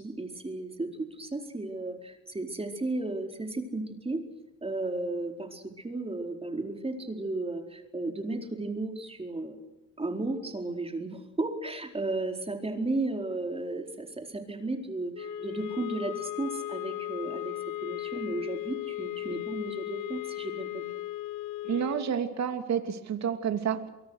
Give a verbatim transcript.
et c'est ce tout tout ça, c'est, heu, c'est c'est assez, heu, c'est assez compliqué, heu, parce que, heu, bah, le le fait de, heu heu, de mettre des mots sur, heu, un mot, sans mauvais jeu de mots, heu, ça permet, heu, ça ça ça permet de de de prendre de la distance avec, heu, avec cette émotion, mais aujourd'hui tu tu n'es pas en mesure de le faire, si j'ai bien compris? Non, j'y arrive pas en fait et c'est tout le temps comme ça.